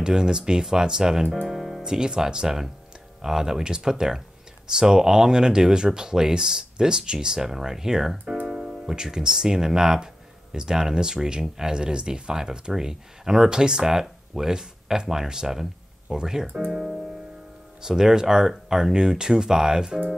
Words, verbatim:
doing this B flat seven to E flat seven uh, that we just put there. So all I'm going to do is replace this G seven right here, which you can see in the map is down in this region as it is the five of three. I'm going to replace that with F minor seven over here. So there's our, our new two five